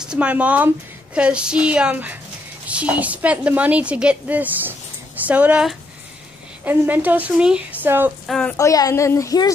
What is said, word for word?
to my mom because she um she spent the money to get this soda and the Mentos for me. So um, oh yeah, and then here's